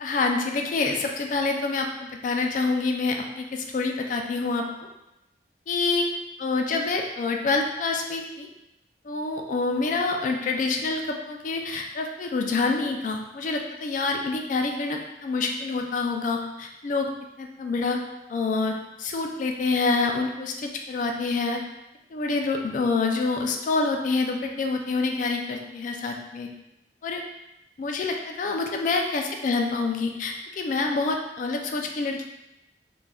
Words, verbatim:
हाँ जी, देखिए सबसे पहले तो मैं आपको बताना चाहूँगी, मैं अपनी एक स्टोरी बताती हूँ आपको कि अ, जब मैं अ, ट्वेल्थ क्लास में थी तो अ, मेरा अ, ट्रेडिशनल कपड़ों की तरफ कोई रुझान नहीं था। मुझे लगता था यार इन्हें कैरी करना कितना मुश्किल होता होगा। लोग इतना-इतना बड़ा अ, सूट लेते हैं, उनको स्टिच करवाते हैं, इतने बड़े रो अ, जो स्टॉल होते हैं, दुपट्टे होते हैं, उन्हें कैरी करते हैं साथ में। और मुझे लगता था मतलब मैं कैसे पहन पाऊँगी? क्योंकि मैं बहुत अलग सोच की लड़की